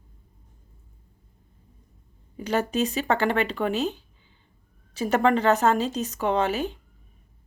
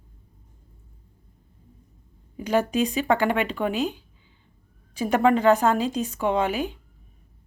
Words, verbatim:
ఇట్లా తీసి పక్కన పెట్టుకొని చింతపండు రసాన్ని తీసుకోవాలి.